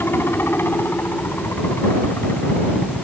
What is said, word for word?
(no speech)